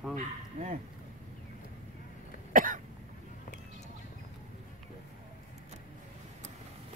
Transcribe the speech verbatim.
हाँ